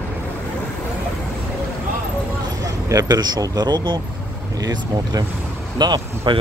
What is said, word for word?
Я перешел дорогу и смотрим. Да,